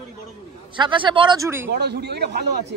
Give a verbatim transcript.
সাতাশে বড় ঝুড়ি, বড় ঝুড়ি ওইটা ভালো আছে।